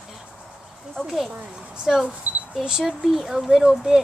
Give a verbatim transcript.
Yeah. Okay, so it should be a little bit